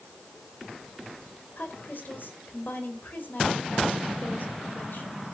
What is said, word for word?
Hot crystals combining prismatic light gives reflection.